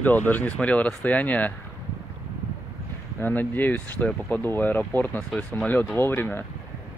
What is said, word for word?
Даже не смотрел расстояние. Я надеюсь, что я попаду в аэропорт на свой самолет вовремя.